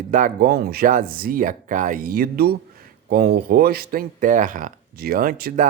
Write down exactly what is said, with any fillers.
Dagon jazia caído, com o rosto em terra, diante da